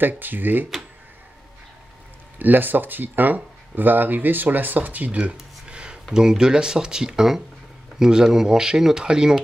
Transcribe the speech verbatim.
activé, la sortie un va arriver sur la sortie deux. Donc de la sortie un, nous allons brancher notre alimentation.